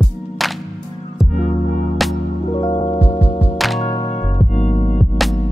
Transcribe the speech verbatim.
(no speech)